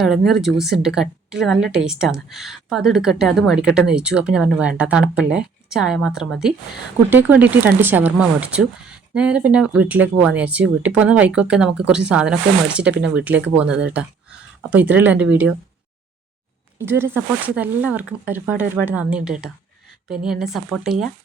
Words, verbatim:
ഇളനീർ ജ്യൂസ് ഉണ്ട്, കട്ടിൽ നല്ല ടേസ്റ്റാണ്. അപ്പോൾ അത് എടുക്കട്ടെ, അത് മേടിക്കട്ടെ എന്ന് ചോദിച്ചു. അപ്പോൾ ഞാൻ പറഞ്ഞു വേണ്ട, തണുപ്പല്ലേ, ചായ മാത്രം മതി. കുട്ടികൾക്ക് വേണ്ടിയിട്ട് രണ്ട് ഷവർമ്മ മേടിച്ചു. നേരെ പിന്നെ വീട്ടിലേക്ക് പോകാമെന്ന് വിചാരിച്ചു. വീട്ടിൽ പോകുന്ന വൈക്കൊക്കെ നമുക്ക് കുറച്ച് സാധനമൊക്കെ മേടിച്ചിട്ട് പിന്നെ വീട്ടിലേക്ക് പോകുന്നത് കേട്ടോ. അപ്പോൾ ഇത്രയുള്ള എൻ്റെ വീഡിയോ. ഇതുവരെ സപ്പോർട്ട് ചെയ്ത എല്ലാവർക്കും ഒരുപാട് ഒരുപാട് നന്ദിയുണ്ട് കേട്ടോ. അപ്പോൾ ഇനി എന്നെ സപ്പോർട്ട് ചെയ്യുക.